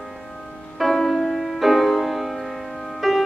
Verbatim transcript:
(no speech)